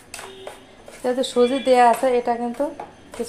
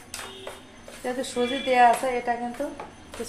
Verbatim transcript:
যেহেতু সুজি দেওয়া আছে এটা কিন্তু